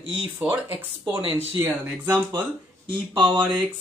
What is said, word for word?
E for exponential. Example, e power x